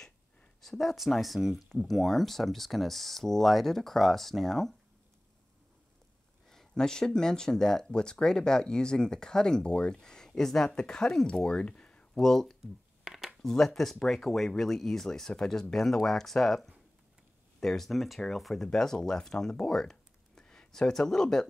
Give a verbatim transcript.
So that's nice and warm, so I'm just going to slide it across now. And I should mention that what's great about using the cutting board is that the cutting board will let this break away really easily. So if I just bend the wax up, there's the material for the bezel left on the board. So it's a little bit